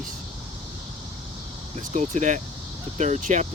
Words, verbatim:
Let's go to that, the third chapter.